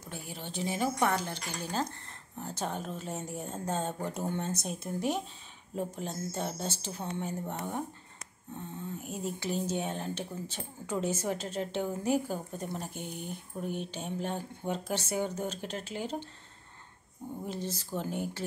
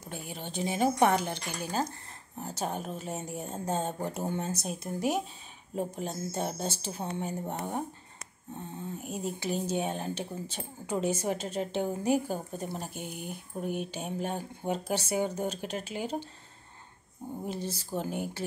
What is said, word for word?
ఇప్పుడు ఈరోజు నేను పార్లర్కి వెళ్ళిన చాలా రోజులు అయింది కదా, దాదాపు టూ మంత్స్ అవుతుంది. లోపలంతా డస్ట్ ఫామ్ అయింది బాగా. ఇది క్లీన్ చేయాలంటే కొంచెం టూ డేస్ పట్టేటట్టే ఉంది. కాకపోతే మనకి ఇప్పుడు ఈ టైంలో వర్కర్స్ ఎవరు దొరికేటట్లేరు. వీళ్ళు చూసుకొని